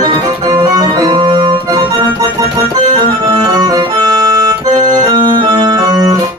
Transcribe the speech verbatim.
(no speech)